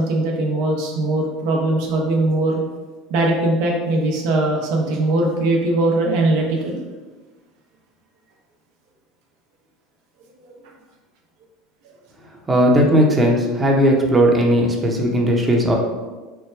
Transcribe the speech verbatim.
something that involves more problem solving, more direct impact, maybe s- uh, something more creative or analytical. Uh, that makes sense. Have you explored any specific industries or